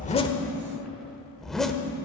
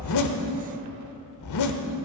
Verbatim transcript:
(no speech)